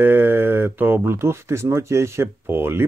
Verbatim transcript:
το Bluetooth της Nokia είχε πολύ